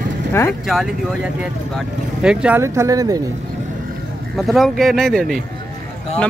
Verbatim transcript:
हैं चालीस हो जाती है, एक चालीस थले नहीं देनी, मतलब कि नहीं देनी।